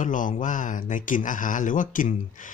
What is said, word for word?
ทดลองว่าในกลิ่นอาหารหรือว่ากลิ่น